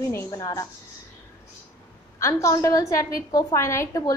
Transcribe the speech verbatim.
भी नहीं बना रहा। Uncountable set with कोफाइनाइट